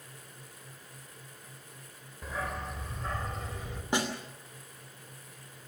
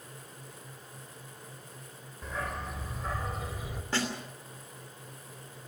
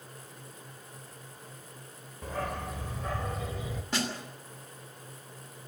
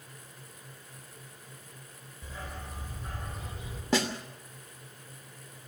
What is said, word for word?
(no speech)